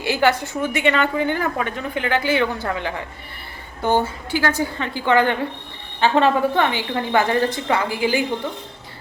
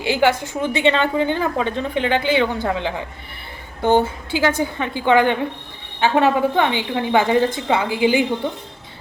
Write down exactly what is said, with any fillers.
এই কাজটা শুরুর দিকে না করে নিলে না পরের জন্য ফেলে রাখলে এরকম ঝামেলা হয়। তো ঠিক আছে, আর কি করা যাবে। এখন আপাতত আমি একটুখানি বাজারে যাচ্ছি, একটু আগে গেলেই হতো।